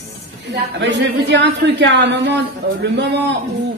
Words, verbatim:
Ah ben, je vais vous dire un truc, hein, à un moment, euh, le moment où